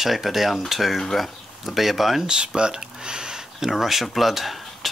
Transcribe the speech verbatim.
taper down to uh, the bare bones, but in a rush of blood